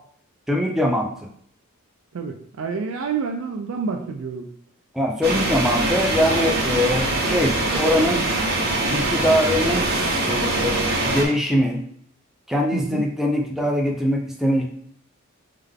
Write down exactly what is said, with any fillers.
Sömürge mantığı. Tabii. Yani aynen ondan bahsediyorum. Ha, sömürge mantığı yani e, şey oranın iktidarının e, değişimi, kendi istediklerini iktidara getirmek isteme